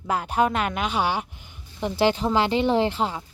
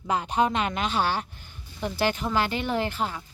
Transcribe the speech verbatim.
บาทเท่านั้นนะคะสนใจโทรมาได้เลยค่ะ